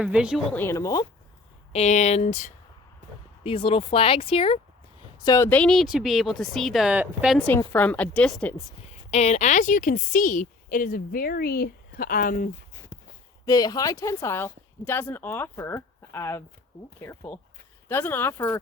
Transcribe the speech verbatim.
visual animal, and these little flags here. So they need to be able to see the fencing from a distance. And as you can see, it is very, um, the high tensile doesn't offer, uh, ooh, careful, doesn't offer